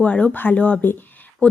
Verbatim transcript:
আরও ভালো হবে।